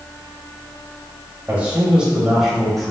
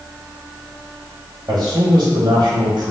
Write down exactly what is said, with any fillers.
As soon as the national